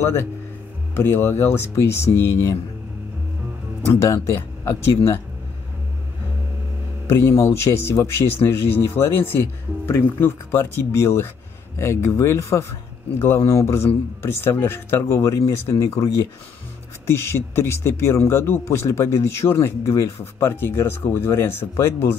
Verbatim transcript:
прилагалось пояснение. Данте активно принимал участие в общественной жизни Флоренции, примкнув к партии белых гвельфов, главным образом представлявших торгово-ремесленные круги. В тысяча триста первом году, после победы черных гвельфов в партии городского дворянства, поэт был